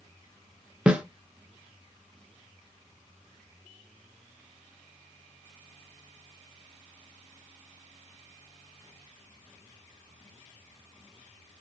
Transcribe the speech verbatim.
(no speech)